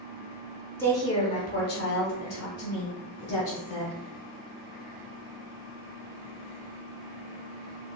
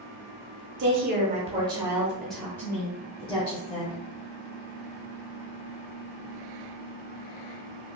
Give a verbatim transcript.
"Stay here, my poor child, and talk to me," the Duchess said.